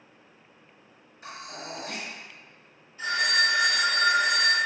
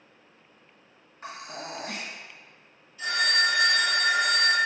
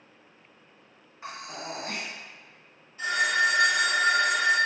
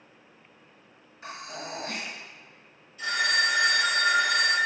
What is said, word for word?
(no speech)